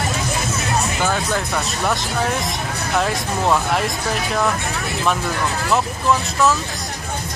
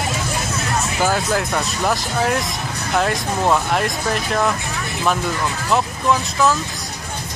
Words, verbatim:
Da ist gleich das Slush-Eis, Eismoor Eisbecher, Mandel- und Popcorn-Stand.